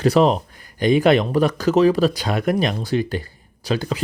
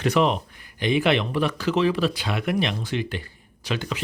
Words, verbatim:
그래서 a가 영보다 크고 일보다 작은 양수일 때 절대값이